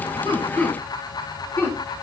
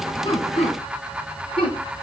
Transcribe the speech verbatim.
(no speech)